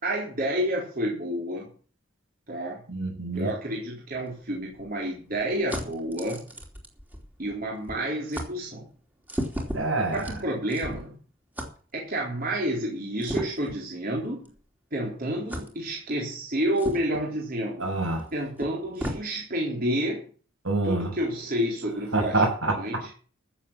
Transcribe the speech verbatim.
A ideia foi boa, tá? Eu Uhum. acredito que é um filme com uma ideia boa e uma má execução. Só que o É. problema é que a má execução, e isso eu estou dizendo, tentando esquecer, ou melhor dizendo, Ah. tentando suspender tudo Hã. que eu sei sobre Flashpoint